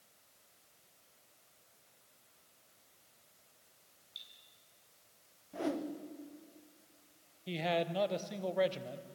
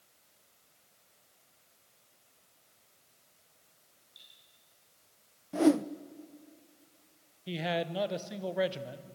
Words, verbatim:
He had not a single regiment,